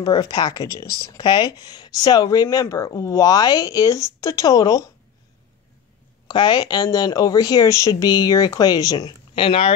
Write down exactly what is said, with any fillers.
number of packages, okay? So remember, Y is the total, okay? And then over here should be your equation. And I